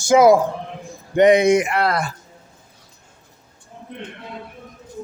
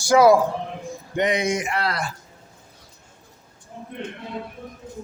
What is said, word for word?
So they uh